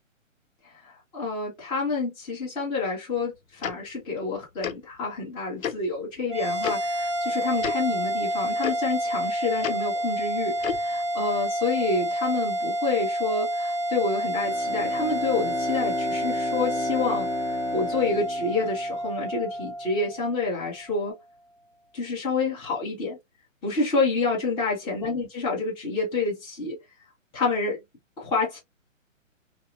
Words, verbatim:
呃，他们其实相对来说反而是给了我很大很大的自由，这一点的话就是他们开明的地方。他们虽然强势，但是没有控制欲。呃，所以他们不会说对我有很大的期待，他们对我的期待只是说希望我做一个职业的时候呢，这个体职业相对来说就是稍微好一点。不是说一定要挣大钱，但是至少这个职业对得起他们人花钱